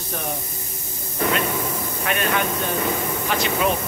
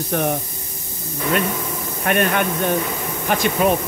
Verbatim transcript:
It's a uh, hide and hide uh, touchy probe.